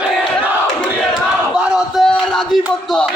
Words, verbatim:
ভারতের আধিপত্য